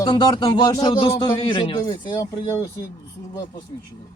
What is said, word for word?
Стандартам ваше удостовірення. Дивіться, я вам пред'явив службове посвідчення.